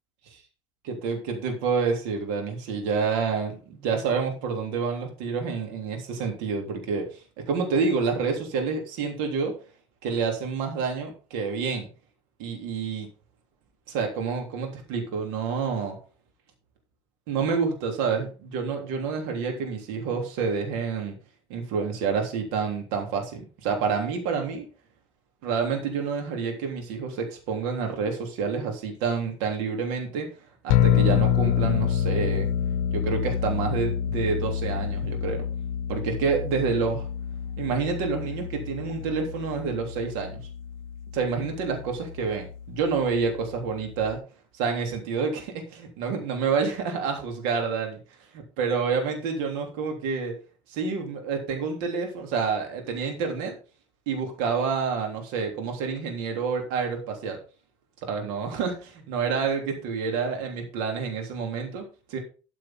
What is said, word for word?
¿Qué te, qué te puedo decir, Dani? Sí, ya, ya sabemos por dónde van los tiros en, en ese sentido, porque es como te digo, las redes sociales siento yo que le hacen más daño que bien. Y, y o sea, ¿cómo, cómo te explico? No, no me gusta, ¿sabes? Yo no, yo no dejaría que mis hijos se dejen influenciar así tan, tan fácil. O sea, para mí, para mí. Realmente yo no dejaría que mis hijos se expongan a redes sociales así tan, tan libremente hasta que ya no cumplan, no sé, yo creo que hasta más de, de doce años, yo creo. Porque es que desde los... Imagínate los niños que tienen un teléfono desde los seis años. O sea, imagínate las cosas que ven. Yo no veía cosas bonitas, o sea, en el sentido de que no, no me vaya a juzgar, Dani. Pero obviamente yo no es como que, sí, eh, tengo un teléfono, o sea, eh, tenía internet y buscaba, no sé, cómo ser ingeniero aeroespacial. ¿Sabes? No, no era algo que estuviera en mis planes en ese momento. Sí.